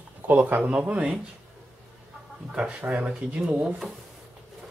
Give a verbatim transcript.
Vou colocá-la novamente. Encaixar ela aqui de novo.